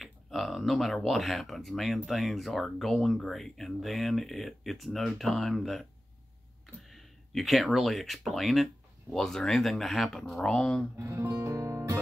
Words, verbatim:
uh, no matter what happens, man, things are going great. And then it, it's no time that you can't really explain it. Was there anything that happened wrong?